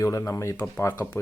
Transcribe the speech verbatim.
நம்ம இப்போ பார்க்க போய்